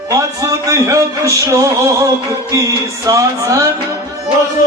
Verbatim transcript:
अजून एक शोकती साजन